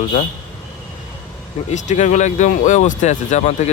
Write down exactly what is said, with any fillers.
Yung স্টিকারগুলো একদম ওই অবস্থায় আছে জাপান থেকে